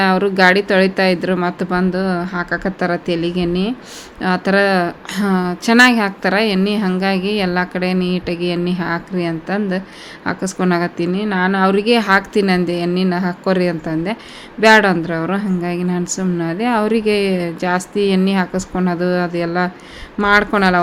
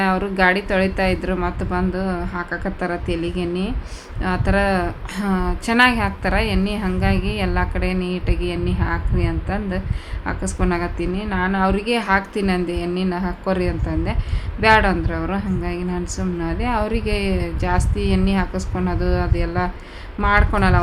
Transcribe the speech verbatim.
ಅವರು ಗಾಡಿ ತೊಳಿತಾ ಇದ್ರು ಮತ್ತು ಬಂದು ಹಾಕಕತ್ತಾರ ತೆಲಿಗೆ ಎಣ್ಣೆ. ಆ ಥರ ಚೆನ್ನಾಗಿ ಹಾಕ್ತಾರೆ ಎಣ್ಣೆ, ಹಾಗಾಗಿ ಎಲ್ಲ ಕಡೆ ನೀಟಾಗಿ ಎಣ್ಣೆ ಹಾಕ್ರಿ ಅಂತಂದು ಹಾಕಿಸ್ಕೊಂಡಾಗತ್ತೀನಿ. ನಾನು ಅವರಿಗೆ ಹಾಕ್ತೀನಿ ಅಂದೆ, ಎಣ್ಣೆನ ಹಾಕೋರಿ ಅಂತಂದೆ, ಬ್ಯಾಡ ಅಂದ್ರೆ ಅವರು. ಹಾಗಾಗಿ ನಾನು ಸುಮ್ಮನೆ ಅದೇ. ಅವರಿಗೆ ಜಾಸ್ತಿ ಎಣ್ಣೆ ಹಾಕಿಸ್ಕೊಳೋದು ಅದೆಲ್ಲ ಮಾಡ್ಕೊಳಲ್ಲ.